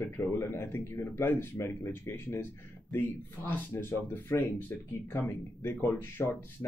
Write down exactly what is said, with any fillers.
control, and I think you can apply this to medical education, is the fastness of the frames that keep coming. They're called short snaps.